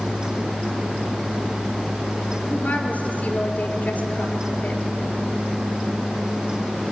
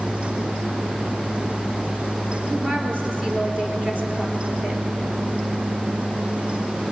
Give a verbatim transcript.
Marvelous to see Lord David dressed in garments of him.